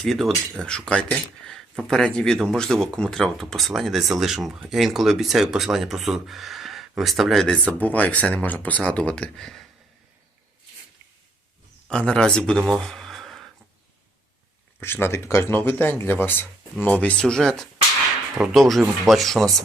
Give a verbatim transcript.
відео шукайте попереднє відео. Можливо, кому треба, то посилання десь залишимо. Я інколи обіцяю посилання, просто виставляю, десь забуваю, все не можна позгадувати. А наразі будемо починати, як то кажуть, новий день для вас, новий сюжет. Продовжуємо, бачу, що нас